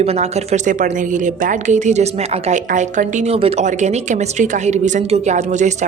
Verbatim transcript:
बनाकर फिर से पढ़ने के लिए बैठ गई थी, जिसमें I continue with organic chemistry का ही रिवीजन, क्योंकि आज मुझे इस